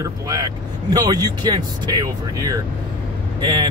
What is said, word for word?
You're black. No, you can't stay over here. And